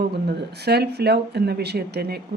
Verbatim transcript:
പോകുന്നത് self love എന്ന വിഷയത്തിനെ